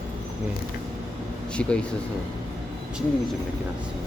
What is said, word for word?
네, 쥐가 있어서 찐득이 좀 이렇게 놨습니다.